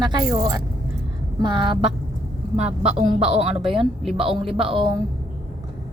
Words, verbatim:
na kayo at mabak mabaong-baong, ano ba yun? Libaong-libaong